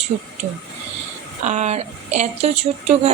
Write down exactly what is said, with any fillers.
ছোট্ট, আর এত ছোট্ট গাছ